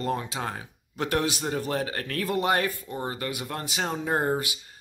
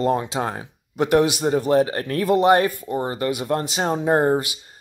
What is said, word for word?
a long time. But those that have led an evil life or those of unsound nerves